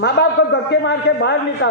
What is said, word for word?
माँ बाप को धक्के मार के बाहर निकाल